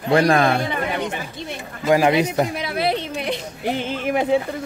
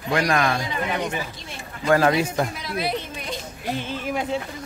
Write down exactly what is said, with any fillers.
Buena, buena vista. Buena vista. Primera vez y me, y, y, y me siento